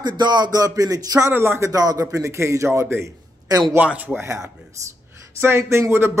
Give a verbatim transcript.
a dog up in the, try to lock a dog up in the cage all day and watch what happens. Same thing with a bird.